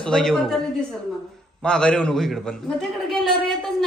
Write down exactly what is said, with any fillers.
सुद्धा घेऊ नको. माघारी येऊ नको इकडे पण. मग तिकडे गेल्यावर येतच